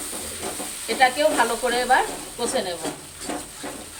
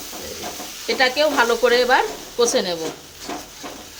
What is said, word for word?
এটাকেও ভালো করে এবার কষে নেব।